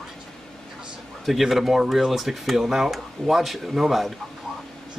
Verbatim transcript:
to give it a more realistic feel. Now, watch Nomad.